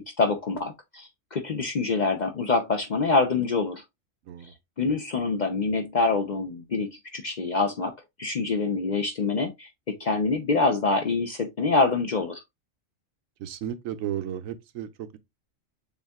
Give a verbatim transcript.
Kitap okumak, kötü düşüncelerden uzaklaşmana yardımcı olur. Doğru. Günün sonunda minnettar olduğun bir iki küçük şey yazmak, düşüncelerini iyileştirmene ve kendini biraz daha iyi hissetmene yardımcı olur. Kesinlikle doğru. Hepsi çok